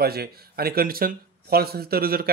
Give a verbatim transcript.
पाहिजे आणि condition false असेल तर रिझल्ट